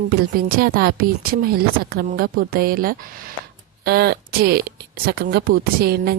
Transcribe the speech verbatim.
పిలిపించి ఆ తాపి ఇచ్చి మహిళ సక్రమంగా పూర్తయ్యేలా చే సక్రమంగా పూర్తి చేయండి